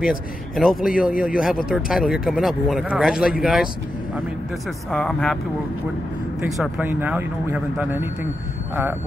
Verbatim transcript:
and hopefully you'll you'll, you'll have a third title here coming up. We want to yeah, congratulate you guys. You know, I mean, this is uh, I'm happy with, with things are playing now. You know, we haven't done anything. Uh,